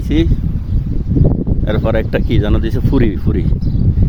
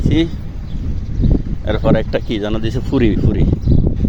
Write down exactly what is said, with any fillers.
এরপর একটা কি জানা দিয়েছে ফুরি ফুরি